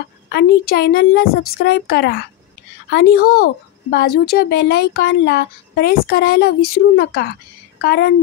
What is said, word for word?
आणि चॅनलला सबस्क्राईब करा. आणि हो, बाजूच्या बेल आयकॉनला प्रेस करायला विसरू नका, कारण